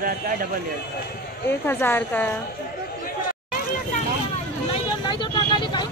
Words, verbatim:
का डबल एक हजार का